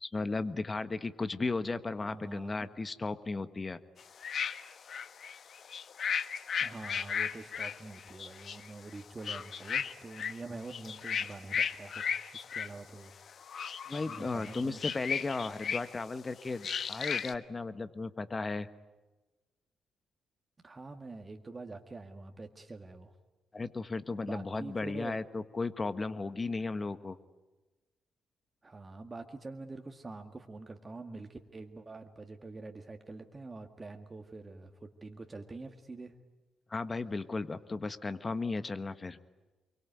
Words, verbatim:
मतलब दिखा रहे थे कि कुछ भी हो जाए पर वहां पे गंगा आरती स्टॉप नहीं होती है। हाँ वो तो स्टॉप नहीं होती है भाई, वो रिचुअल है उनका, वो तो नियम है, वो नियम तो निभाना ही पड़ता है फिर, इसके अलावा तो भाई नहीं अ, करना तुम चाहिए। इससे पहले क्या हरिद्वार ट्रैवल करके आए हो क्या, इतना मतलब तुम्हें पता है? हाँ मैं एक दो बार जाके आया हूँ, वहाँ पे अच्छी जगह है वो। अरे तो फिर तो मतलब बहुत बाकी फिर, बढ़िया है, तो कोई प्रॉब्लम होगी नहीं हम लोगों को। हाँ बाकी चल मैं तेरे को शाम को फ़ोन करता हूँ, हम मिलके एक बार बजट वगैरह डिसाइड कर लेते हैं और प्लान को फिर फोर्टीन को चलते ही हैं फिर सीधे। हाँ भाई बिल्कुल, अब तो बस कंफर्म ही है चलना फिर।